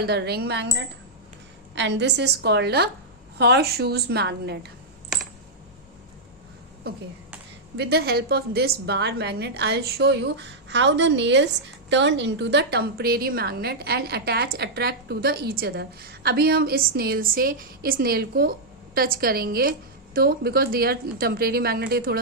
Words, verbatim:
the ring magnet, and this is called a horseshoes magnet. Okay, with the help of this bar magnet, I'll show you how the nails turn into the temporary magnet and attach attract to the each other. अभी हम इस nail से इस nail को touch करेंगे तो because they are temporary magnet, ये थोड़ा